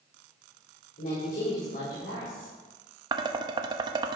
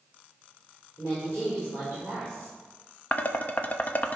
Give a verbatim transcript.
And then Davies fled to Paris.